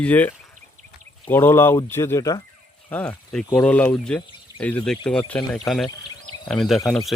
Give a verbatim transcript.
এই যে করলা উঠছে যেটা, হ্যাঁ এই করলা উঠছে, এই যে দেখতে পাচ্ছেন এখানে আমি দেখানোর